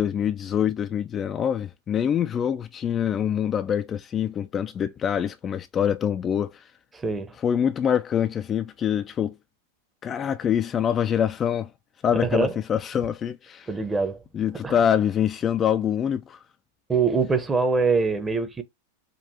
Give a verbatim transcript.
dois mil e dezoito, dois mil e dezenove, nenhum jogo tinha um mundo aberto assim, com tantos detalhes, com uma história tão boa. Sim. Foi muito marcante, assim, porque, tipo, caraca, isso é a nova geração, sabe aquela Aham, sensação, assim, tô ligado. de tu tá vivenciando algo único? O, o pessoal é meio que